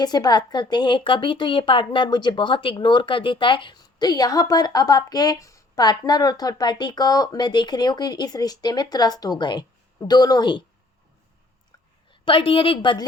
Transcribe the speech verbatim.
से बात करते हैं, कभी तो ये पार्टनर मुझे बहुत इग्नोर कर देता है। तो यहाँ पर अब आपके पार्टनर और थर्ड पार्टी को मैं देख रही हूँ कि इस रिश्ते में त्रस्त हो गए दोनों ही। पर डियर एक बदले